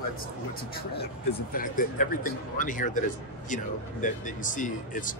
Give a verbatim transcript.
What's, what's a trip is the fact that everything on here that is, you know, that, that you see, it's